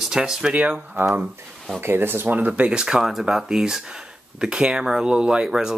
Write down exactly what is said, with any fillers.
Test video. Um, okay, this is one of the biggest cons about these, the camera, low light resolution.